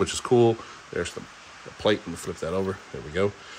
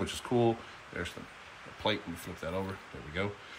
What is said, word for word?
which is cool. There's the, the plate. Let me flip that over. There we go.